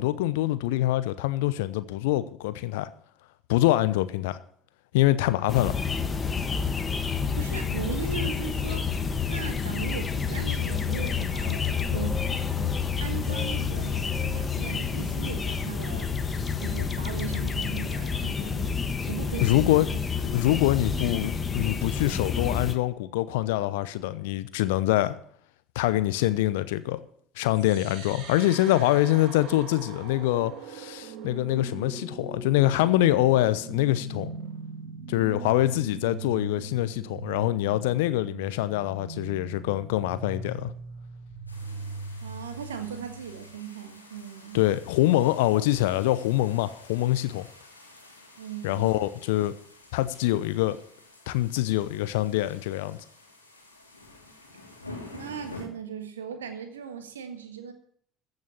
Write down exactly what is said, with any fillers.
多更多的独立开发者，他们都选择不做谷歌平台，不做安卓平台，因为太麻烦了。如果如果你不你不去手动安装谷歌框架的话，是的，你只能在它给你限定的这个商店里安装。而且现在华为现在在做自己的那个那个那个什么系统啊，就那个 Harmony O S 那个系统，就是华为自己在做一个新的系统，然后你要在那个里面上架的话，其实也是更更麻烦一点的。啊，他想做他自己的生态。嗯。对，鸿蒙啊，我记起来了，叫鸿蒙嘛，鸿蒙系统。嗯。然后就他自己有一个，他们自己有一个商店这个样子。那真的就是，我感觉这种限制真的